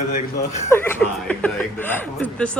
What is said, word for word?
एकदा हा एकदा एकदा